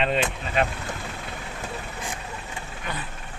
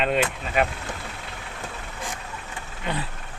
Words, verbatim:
เลยนะครับ